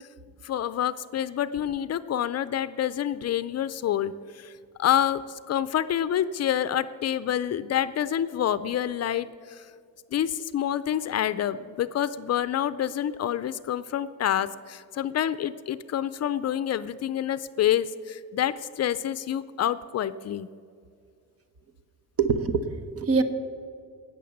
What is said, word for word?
for a workspace, but you need a corner that doesn't drain your soul. A comfortable chair, a table that doesn't wobble, a light. These small things add up because burnout doesn't always come from tasks. Sometimes it, it comes from doing everything in a space that stresses you out quietly. Yeah.